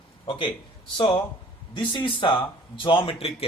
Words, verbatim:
Okay, so this is a geometric